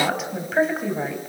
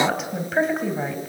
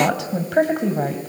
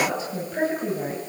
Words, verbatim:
When perfectly ripe,